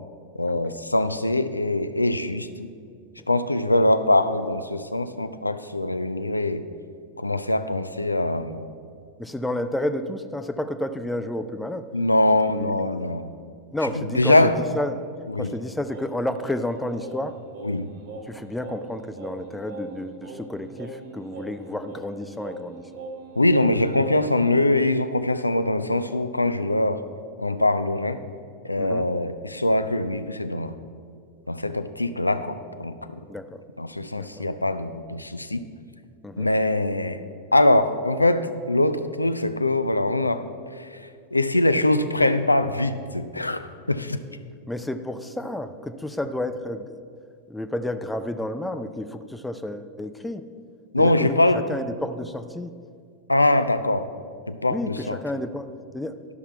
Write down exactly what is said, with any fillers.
Donc sensé et, et juste. Je pense que je vais repartir dans ce sens, en tout cas de se réunir et commencer à penser à... Mais c'est dans l'intérêt de tous, hein? C'est pas que toi tu viens jouer au plus malin. Non, non, non. Non, je dis, quand, je te dis ça, quand je te dis ça, c'est qu'en leur présentant l'histoire, oui, tu fais bien comprendre que c'est dans l'intérêt de, de, de ce collectif que vous voulez voir grandissant et grandissant. Oui, donc j'ai confiance en eux et ils ont confiance en moi dans le sens où quand je leur en parlerai, euh, mm-hmm. ils sauront que oui, c'est dans, dans cette optique-là. D'accord. Dans ce sens, il n'y a pas de, de souci. Mm-hmm. Mais alors, en fait, l'autre truc, c'est que voilà, on a. Et si les choses ne prennent pas vite? Mais c'est pour ça que tout ça doit être, je ne vais pas dire gravé dans le marbre, mais qu'il faut que tout ça soit écrit. Donc, que chacun ait des portes de sortie. Ah, d'accord. Oui, que chacun ait des portes. C'est-à-dire,